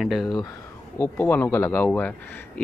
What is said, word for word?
And Oppo वालों का लगा हुआ है।